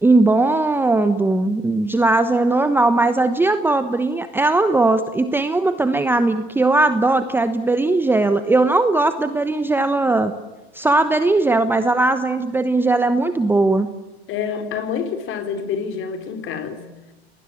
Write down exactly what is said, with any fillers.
Imbondo, de lasanha normal, mas a de abobrinha ela gosta. E tem uma também, amiga, que eu adoro, que é a de berinjela. Eu não gosto da berinjela, só a berinjela, mas a lasanha de berinjela é muito boa. É a mãe que faz a de berinjela aqui em casa.